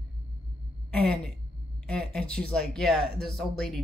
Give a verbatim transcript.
And, and, and she's like, yeah, this old lady